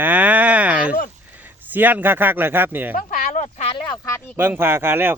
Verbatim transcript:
อ่าเสี้ยนคักๆเลยครับเนี่ยเบิ้งผ่ารถขาดแล้วขาดอีกเบิ้งผ่าขาดแล้ว